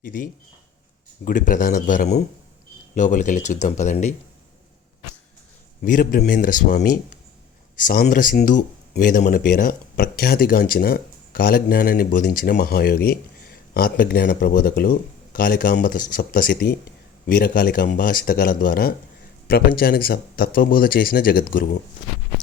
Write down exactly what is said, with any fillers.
ఇది గుడి ప్రధాన ద్వారము. లోపలికి వెళ్ళి చూద్దాం పదండి. వీరబ్రహ్మేంద్ర స్వామి సాంద్ర సింధు వేదమన పేర ప్రఖ్యాతిగాంచిన కాలజ్ఞానాన్ని బోధించిన మహాయోగి, ఆత్మజ్ఞాన ప్రబోధకులు, కాళికాంబ సప్తశతి, వీరకాళికాంబ శతకాల ద్వారా ప్రపంచానికి తత్వబోధ చేసిన జగద్గురువు.